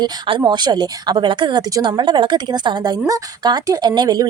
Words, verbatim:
അത് മോശമല്ലേ? അപ്പോൾ വിളക്ക് കത്തിച്ചു. നമ്മളുടെ വിളക്ക് കത്തിക്കുന്ന സ്ഥാനം എന്താ? ഇന്ന് കാറ്റ് എന്നെ വെല്ലുവിളി